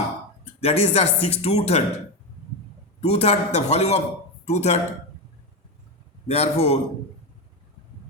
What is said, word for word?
that is the six two third. Two third the volume of two third. Therefore,